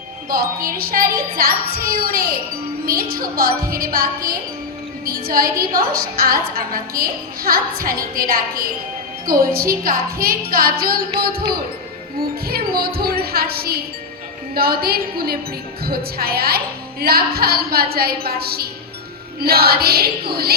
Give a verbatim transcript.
বকের শাড়ি যাচ্ছে উড়ে মেঠো পথের বাঁকে, বিজয় দিবস আজ আমাকে হাত ছানিতে ডাকে। কলসি কাঁধে কাজল মধুর, মুখে মধুর হাসি, নদের কূলে বৃক্ষ ছায়ায় রাখাল বাজায় বাঁশি। নদের কূলে